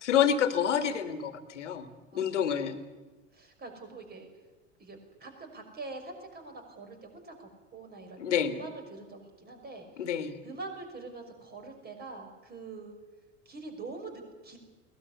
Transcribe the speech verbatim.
그러니까 더 하게 되는 것 같아요, 운동을. 그러니까 저도 이게 이게 가끔 밖에 산책하거나 걸을 때 혼자 걷거나 이럴 때 네. 음악을 들은 적이 있긴 한데 네. 음악을 들으면서 걸을 때가 그 길이 너무 늦, 기,